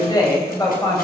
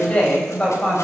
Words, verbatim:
day, about five